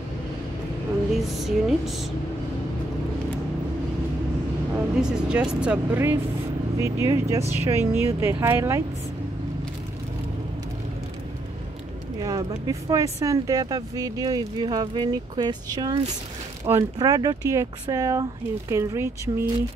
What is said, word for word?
on these units. Uh, this is just a brief video just showing you the highlights. Yeah, but before I send the other video, if you have any questions on Prado T X L, you can reach me